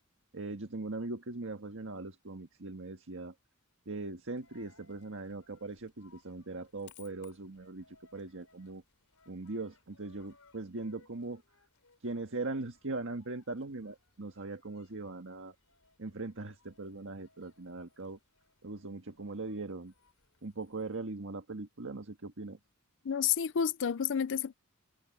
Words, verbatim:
Eh, yo tengo un amigo que es muy apasionado a los cómics y él me decía que Sentry, este personaje nuevo que apareció, que supuestamente era todopoderoso, mejor dicho, que parecía como un dios. Entonces yo, pues viendo como quiénes eran los que iban a enfrentarlo, me ima- no sabía cómo se iban a enfrentar a este personaje, pero al final al cabo me gustó mucho cómo le dieron un poco de realismo a la película, no sé qué opinas. No, sí, justo, justamente eso.